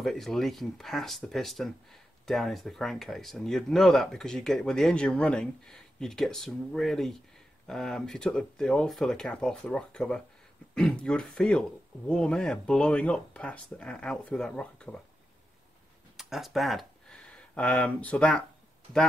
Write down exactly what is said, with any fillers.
it is leaking past the piston down into the crankcase, and you'd know that because you get, with the engine running, you'd get some really, um, if you took the, the oil filler cap off the rocker cover, you would feel warm air blowing up past the, out through that rocker cover. That's bad. Um, so that